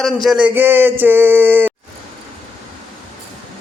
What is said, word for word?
চলে গেছে।